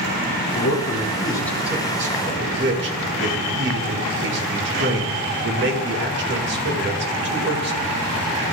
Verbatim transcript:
work with recruiters to take this rich with the heat and the pace of each grain to make the actual exfoliants to work.